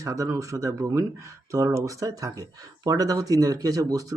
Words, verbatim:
সাধারণ উষ্ণতায় ব্রোমিন তরল অবস্থায় থাকে। পরটা দেখো তিন দাগের কী আছে, বস্তুর